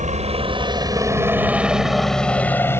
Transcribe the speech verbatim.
(no speech)